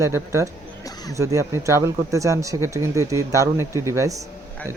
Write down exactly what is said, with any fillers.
Adapter. যদি আপনি travel করতে চান সেক্ষেত্রে কিন্তু এটি দারুণ একটি ডিভাইস।